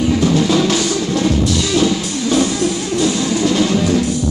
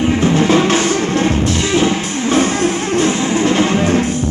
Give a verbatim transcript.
(no speech)